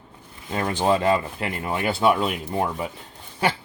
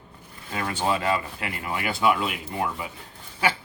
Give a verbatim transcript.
everyone's allowed to have an opinion. Well, I guess not really anymore, but